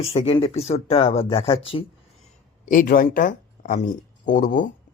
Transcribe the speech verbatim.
Second এপিসোডটা আবার দেখাচ্ছি। এই ড্রয়িংটা আমি করব